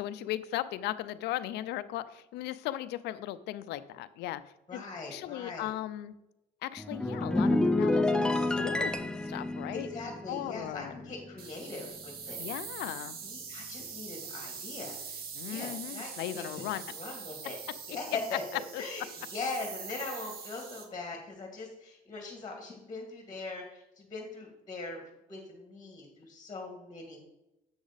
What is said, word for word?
When she wakes up, they knock on the door and they hand her a clock. I mean, there's so many different little things like that, yeah. There's Right, actually, right. um actually, yeah, a lot of them now, there's, like, stores and stuff, right? Exactly, yes, I can get creative with this. Yeah. See, I just need an idea. Yes, Mhm. Now you're gonna run. taxidermy, run with it. Yes. Yes. Yes, and then I won't feel so bad because I just you know, she's al she's been through there she's been through there with me through so many